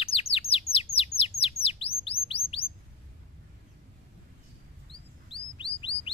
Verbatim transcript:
(no speech)